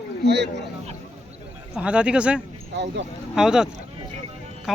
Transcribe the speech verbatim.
हाताती कसं आहे? अवधात